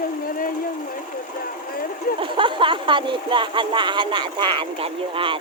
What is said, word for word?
Anak-anak taan kan yung